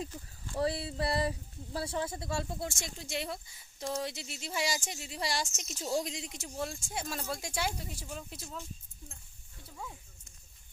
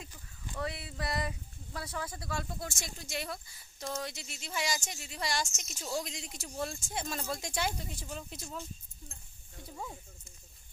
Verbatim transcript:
ওই মানে সবার সাথে গল্প করছে একটু, যেই হোক। তো ওই যে দিদি ভাই আছে, দিদি ভাই আসছে, কিছু ও যদি কিছু বলছে মানে বলতে চাই তো কিছু বলো, কিছু বল, কিছু বল।